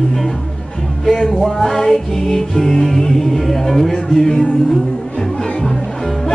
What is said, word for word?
in Waikiki with you.